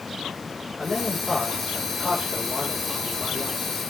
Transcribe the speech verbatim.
And then in part, Tasha wanted to find out.